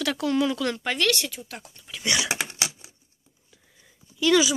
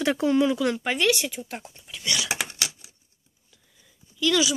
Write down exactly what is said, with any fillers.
Вот так его можно куда-нибудь повесить, вот так вот, например. И нажимаем.